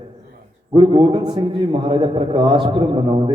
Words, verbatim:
ਗੁਰੂ ਗੋਬਿੰਦ ਸਿੰਘ ਜੀ ਮਹਾਰਾਜ ਦਾ ਪ੍ਰਕਾਸ਼ ਪੁਰਬ ਮਨਾਉਂਦੇ